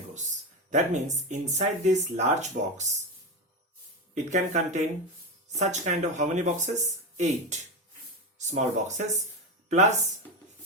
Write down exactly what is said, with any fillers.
mangoes. That means inside this large box, it can contain such kind of how many boxes? Eight small boxes plus